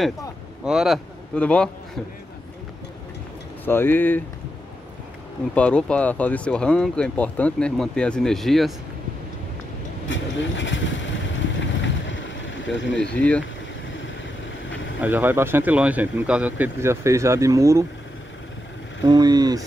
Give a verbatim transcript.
Bora, tudo bom? Isso aí. Não parou para fazer seu rango, é importante, né? Manter as energias. Cadê? Manter as energias. Aí já vai bastante longe, gente. No caso, aquele que já fez já de muro uns